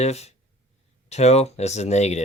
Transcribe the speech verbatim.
Two, this is negative.